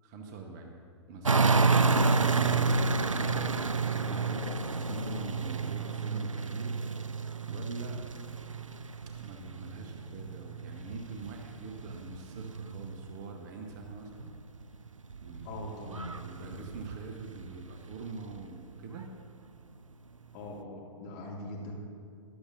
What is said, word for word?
خمسة وأربعين مثلا. ولا ملهاش إفادة يعني ممكن واحد يبدأ من الصفر خالص وهو أربعين سنة مثلا. اه طبعا يبقى جسمه شايف يبقى فورمة وكده. اه ده عادي جدا.